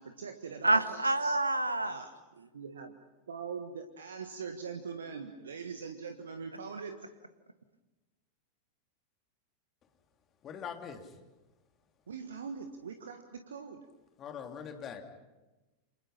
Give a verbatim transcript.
protected at all times. Ah, we have found the answer, gentlemen. Ladies and gentlemen, we found it. What did I miss? We found it. We cracked the code. Hold on, run it back.